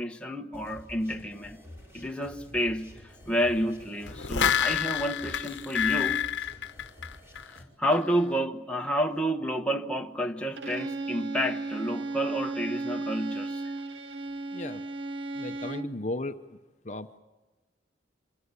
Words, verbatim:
Education or entertainment. It is a space where youth live. So I have one question for you. How do go, uh, how do global pop culture trends impact local or traditional cultures? Yeah, like coming to global pop